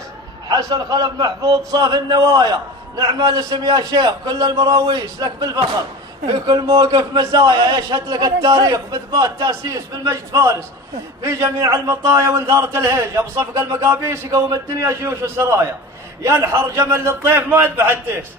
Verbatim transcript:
حسن خلف محفوظ صافي النوايا، نعم الاسم يا شيخ كل المراويس لك بالفخر، في كل موقف مزايا يشهد لك التاريخ باثبات تاسيس بالمجد فارس، في جميع المطايا وانثارة الهيجة بصفق المقابيس يقوم الدنيا جيوش السرايا، ينحر جمل للطيف ما يذبح التيس،